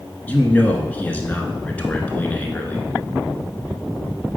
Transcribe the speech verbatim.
You know he is not, retorted Polina angrily.